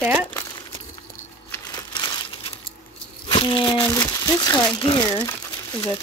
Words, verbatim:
that. And this right here is a